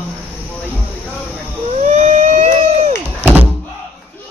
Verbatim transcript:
(no speech)